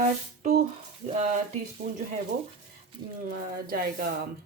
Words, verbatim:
two teaspoon जो है वो जाएगा